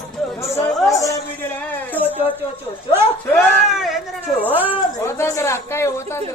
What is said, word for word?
అక్క